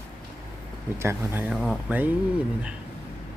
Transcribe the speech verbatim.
มีการผ่อนผันเอาออกđấyนี่นะ